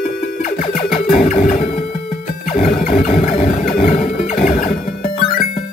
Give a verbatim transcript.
(no speech)